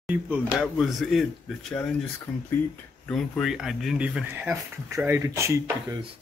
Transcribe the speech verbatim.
People, that was it. The challenge is complete. Don't worry, I didn't even have to try to cheat because